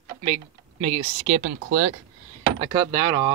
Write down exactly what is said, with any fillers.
make, make it skip and click. I cut that off.